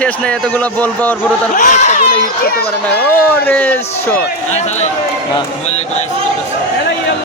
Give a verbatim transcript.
শেষ নেই, এতগুলো বল পাওয়ার পরে তার একটা গোলে হিট করতে পারে না। ও রে শট